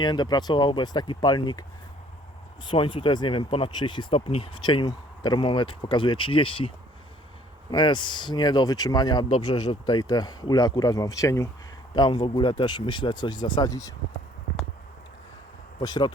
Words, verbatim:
Nie będę pracował, bo jest taki palnik. W słońcu to jest, nie wiem, ponad trzydzieści stopni. W cieniu termometr pokazuje trzydzieści. No jest nie do wytrzymania. Dobrze, że tutaj te ule akurat mam w cieniu. Tam w ogóle też myślę coś zasadzić po środku.